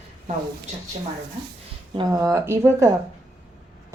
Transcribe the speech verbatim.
ನಾವು ಚರ್ಚೆ ಮಾಡೋಣ. ಇವಾಗ